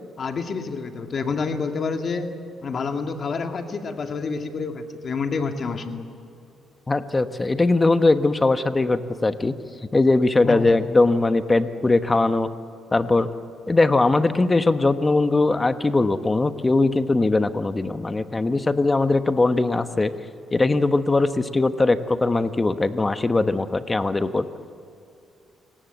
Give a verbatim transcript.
আর বেশি বেশি করে খেতে হবে। তো এখন তো আমি বলতে পারো যে মানে ভালো মন্দ খাবারও খাচ্ছি, তার পাশাপাশি বেশি করেও খাচ্ছি, তো এমনটাই ঘটছে আমার সঙ্গে। আচ্ছা আচ্ছা, এটা কিন্তু বন্ধু একদম সবার সাথেই ঘটতেছে আর কি। এই যে বিষয়টা হ্যাঁ, যে একদম মানে পেট পুরে খাওয়ানো, তারপর এ দেখো আমাদের কিন্তু এইসব যত্ন বন্ধু আর কি বলবো, কোনো কেউই কিন্তু নিবে না কোনোদিনও। মানে ফ্যামিলির সাথে যে আমাদের একটা বন্ডিং আছে, এটা কিন্তু বলতে পারো সৃষ্টিকর্তার এক প্রকার মানে কি বলবো একদম আশীর্বাদের মতো আর কি আমাদের উপর।